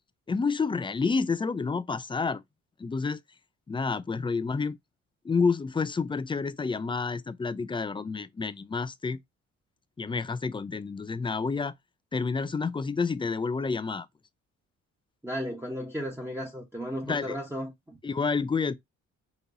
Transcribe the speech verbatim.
Es muy surrealista, es algo que no va a pasar. Entonces, nada, pues Roger, más bien, un gusto, fue súper chévere esta llamada, esta plática, de verdad me, me animaste, ya me dejaste contento. Entonces, nada, voy a terminar unas cositas y te devuelvo la llamada, pues. Dale, cuando quieras, amigazo. Te mando un fuerte Dale, abrazo. igual, cuídate.